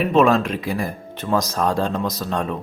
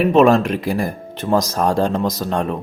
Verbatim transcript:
train போகலான் இருக்குன்னு சும்மா சாதாரணமாக சொன்னாலும்